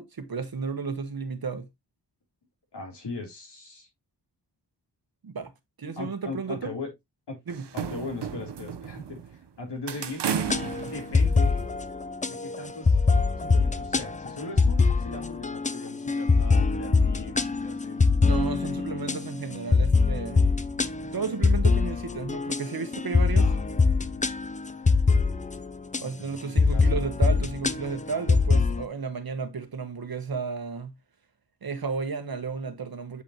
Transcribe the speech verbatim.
Si puedes tener uno de los dos ilimitados. Así es. Va. ¿Tienes alguna otra pregunta? Aunque, bueno, aunque, aunque bueno, espera, espera, espérate. Antes de seguir, depende de qué tantos suplementos sean. Si solo es uno, si la no, son suplementos en general. Este, todos suplementos que necesitas, ¿no? Porque si he visto que hay varios. Vas a tener tus cinco kilos de tal, tus cinco kilos de tal, o pues o en la mañana pierdo una hamburguesa eh, hawaiana, luego una tarta de hamburguesa.